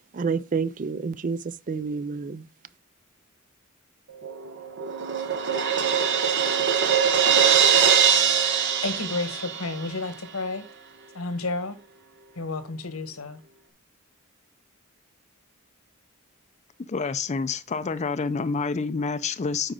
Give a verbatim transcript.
And I thank you. In Jesus' name, amen. Thank you, Grace, for praying. Would you like to pray, um, Gerald? You're welcome to do so. Blessings. Father God, in the mighty, matchless